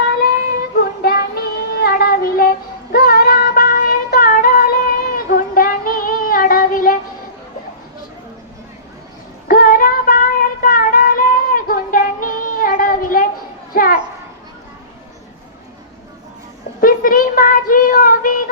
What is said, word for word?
गुंड्यांनी अडविले घराबाहेर काढले गुंड्यांनी अडविले घराबाहेर काढले गुंड्यांनी अडविले तिसरी माझी ओवी